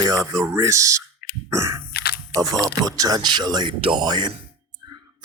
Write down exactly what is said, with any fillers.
the risk of her potentially dying